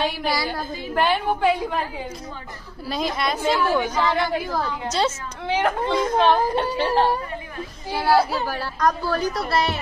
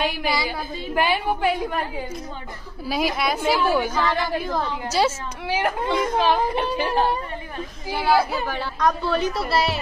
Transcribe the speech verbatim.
बहन वो पहली बार खेल रही है। नहीं ऐसे बोल, जस्ट मेरा अब बोली तो गए।